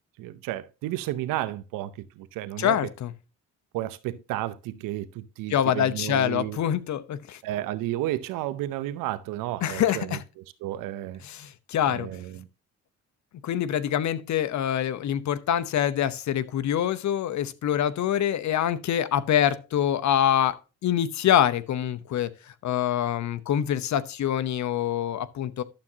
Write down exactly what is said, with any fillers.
Sì, cioè devi seminare un po' anche tu, cioè non è che Certo. puoi aspettarti che tutti ti Piova dal vengano cielo lì appunto. eh, a lì: "Uè, ciao ben arrivato", no, ehm, cioè nel senso, ehm, Chiaro. ehm Quindi praticamente, uhm, l'importanza è d'essere curioso, esploratore e anche aperto a iniziare comunque, uhm, conversazioni o appunto